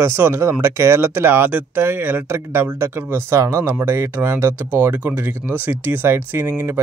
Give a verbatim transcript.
Bus വന്നിട്ട് നമ്മുടെ കേരളത്തിലെ ആദ്യത്തെ ഇലക്ട്രിക് ഡബിൾ ഡെക്കർ ബസ്സാണ് നമ്മുടെ ഈ ട്രിവാൻഡ്രത്ത് ഇപ്പോൾ ഓടിക്കൊണ്ടിരിക്കുന്നത്. City site സീയിങ്ങിന്